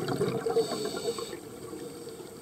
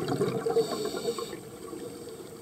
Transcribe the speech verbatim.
(no speech)